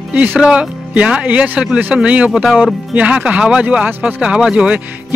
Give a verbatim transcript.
इस तरह यहाँ एयर सर्कुलेशन नहीं हो पाता और यहाँ का हवा जो आसपास का हवा जो है